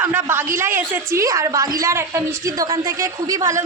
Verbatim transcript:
আমরা বাগিলায় এসেছি আর বাগিলার একটা মিষ্টির দোকান থেকে খুবই ভালো